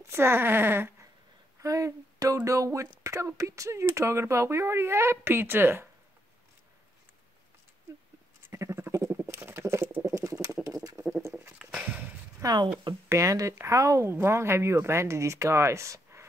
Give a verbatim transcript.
pizza. I don't know what type of pizza you're talking about. We already had pizza. How abandoned? How long have you abandoned these guys?